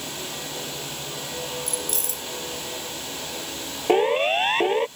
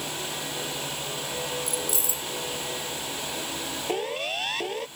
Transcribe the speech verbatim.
(no speech)